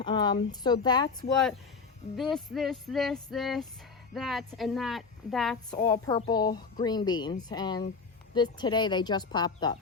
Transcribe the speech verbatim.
Um, so that's what this, this, this, this, that, and that, that's all purple green beans. And this today, they just popped up.